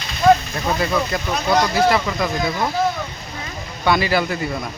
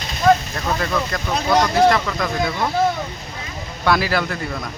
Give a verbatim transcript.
দেখো দেখো কত কত ডিস্টার্ব করতেছে, দেখো পানি ডালতে দিবে না।